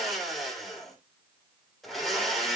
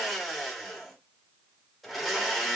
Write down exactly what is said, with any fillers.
(no speech)